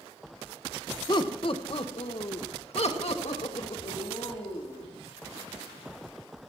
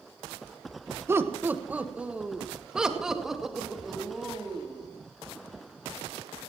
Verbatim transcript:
(no speech)